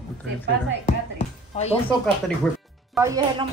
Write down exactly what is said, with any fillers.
Se pasa de Catherine. ¿Tonto Catherine, güey? Oye,